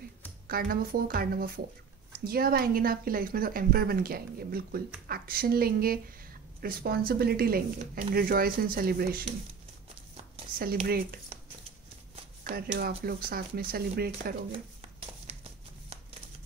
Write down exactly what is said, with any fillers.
Card number four, card number four, ये अब आएंगे ना आपकी लाइफ में तो एम्परर बन के आएंगे, बिल्कुल एक्शन लेंगे, रिस्पॉन्सिबिलिटी लेंगे and rejoice in celebration. Celebrate कर रहे हो आप लोग, साथ में सेलिब्रेट करोगे।